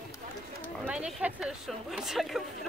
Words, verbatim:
Meine Kette ist schon runtergeflogen.